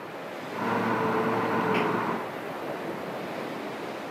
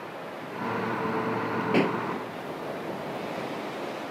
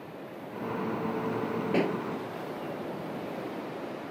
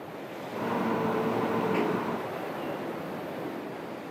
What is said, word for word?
(no speech)